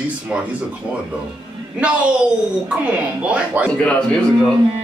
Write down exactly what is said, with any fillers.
He's smart. He's a clone, though. No! Come on, boy. Why? Some good ass music, though.